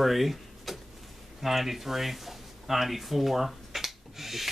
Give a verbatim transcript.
ninety-three, ninety-four.